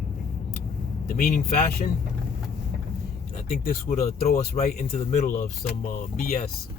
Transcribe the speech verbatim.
demeaning fashion. And I think this would uh, throw us right into the middle of some uh, B S.